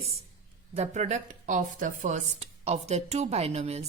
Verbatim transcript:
the product of the first of the two binomials